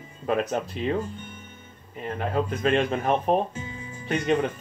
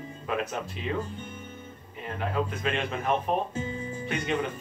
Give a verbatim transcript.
but it's up to you. And I hope this video has been helpful. Please give it a